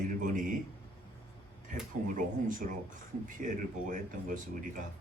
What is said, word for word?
일본이 태풍으로 홍수로 큰 피해를 보고 했던 것을 우리가